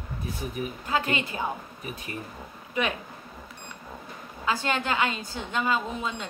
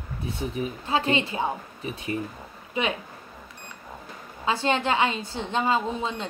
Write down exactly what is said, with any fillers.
一次就它可以调，就停。对。啊，现在再按一次，让它温温的